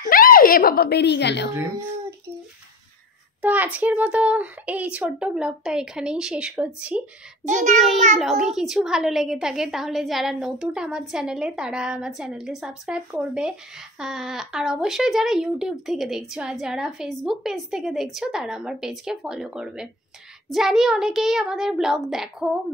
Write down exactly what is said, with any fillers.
এ বাবা বেরিয়ে গেল। তো আজকের মতো এই ছোট্ট ব্লগটা এখানেই শেষ করছি। যদি এই ব্লগে কিছু ভালো লেগে থাকে তাহলে যারা নতুন আমার চ্যানেলে তারা আমার চ্যানেলকে সাবস্ক্রাইব করবে, আর অবশ্যই যারা ইউটিউব থেকে দেখছো আর যারা ফেসবুক পেজ থেকে দেখছো তারা আমার পেজকে ফলো করবে। জানি অনেকেই আমাদের ব্লগ দেখো,